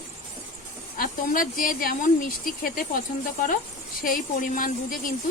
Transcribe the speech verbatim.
আর তোমরা যে যেমন মিষ্টি খেতে পছন্দ করো সেই পরিমাণ বুঝে কিন্তু